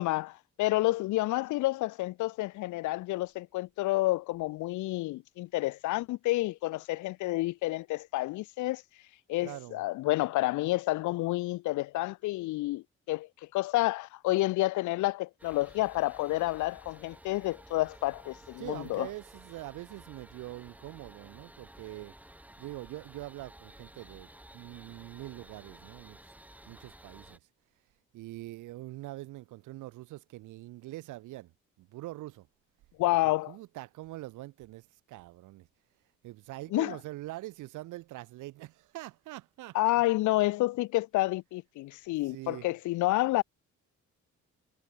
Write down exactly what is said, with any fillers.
pero los idiomas y los acentos en general yo los encuentro como muy interesante, y conocer gente de diferentes países es, claro. uh, bueno, para mí es algo muy interesante, y qué, qué cosa hoy en día tener la tecnología para poder hablar con gente de todas partes del sí, mundo. Aunque es a veces medio incómodo, ¿no? Porque, digo, yo, yo he hablado con gente de mil lugares, ¿no? Muchos, muchos países. Y una vez me encontré unos rusos que ni inglés sabían, puro ruso. ¡Wow! Puta, ¿cómo los voy a entender estos cabrones? Y pues ahí con los celulares y usando el Translate. Ay, no, eso sí que está difícil, sí, sí. Porque si no hablan